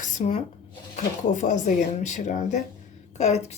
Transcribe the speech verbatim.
kısmı kakao fazla gelmiş herhalde. Gayet güzel.